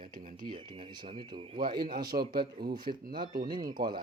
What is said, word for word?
ya, dengan dia, dengan Islam itu. Wa in asobat hu fitnatun inqala,